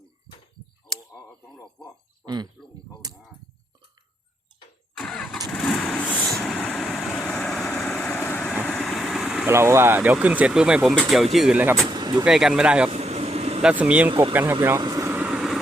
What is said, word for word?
เอาเอาสองรอบพ่ออืมลงเขาหนาเราว่าเดี๋ยวขึ้นเสร็จปุ๊บให้ผมไปเกี่ยวที่อื่นเลยครับอยู่ใกล้กันไม่ได้ครับรัศมีมันกบกันครับพี่น้อง